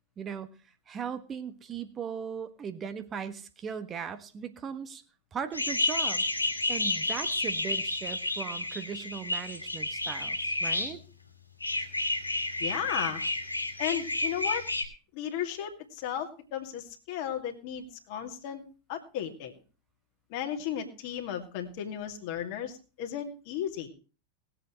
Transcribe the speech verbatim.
You know, helping people identify skill gaps becomes part of the job. And that's a big shift from traditional management styles, right? Yeah. And you know what? Leadership itself becomes a skill that needs constant updating. Managing a team of continuous learners isn't easy.